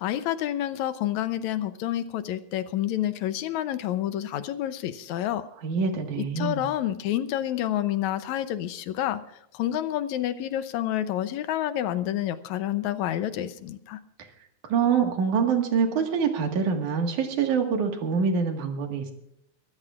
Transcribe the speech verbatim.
나이가 들면서 건강에 대한 걱정이 커질 때 검진을 결심하는 경우도 자주 볼 수 있어요. 아, 이해되네. 이처럼 개인적인 경험이나 사회적 이슈가 건강검진의 필요성을 더 실감하게 만드는 역할을 한다고 알려져 있습니다. 그럼 건강검진을 꾸준히 받으려면 실질적으로 도움이 되는 방법이 있을까?